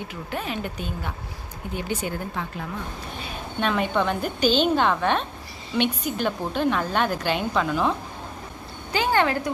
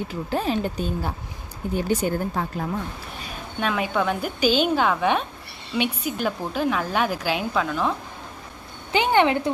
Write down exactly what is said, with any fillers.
Beetroot and தேங்காய். இது எப்படி செய்கிறதுன்னு பார்க்கலாமா? நம்ம இப்போ வந்து தேங்காவை மிக்சியில் போட்டு நல்லா அதை கிரைண்ட் பண்ணணும். தேங்காவை எடுத்து